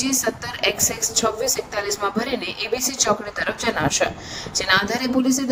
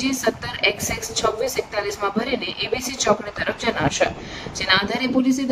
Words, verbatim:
જે સત્તર x x છવ્વીસ એકતાલીસમાં ભરીને એબીસી ચોકડી તરફ જનાર છે, જેના આધારે પોલીસે